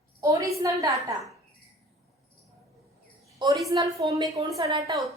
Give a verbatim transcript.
original data, original form में कौन सा डाटा होता